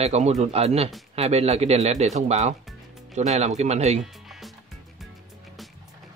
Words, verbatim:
Đây có một nút ấn này, hai bên là cái đèn led để thông báo. Chỗ này là một cái màn hình.